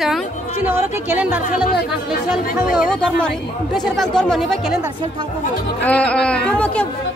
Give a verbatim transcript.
Sini orang ke kalender sel sel thang o dormari besar kal dormani ba kalender sel thang ko.